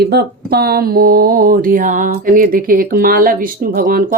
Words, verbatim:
बप्पा मोरिया। देखिए एक माला विष्णु भगवान को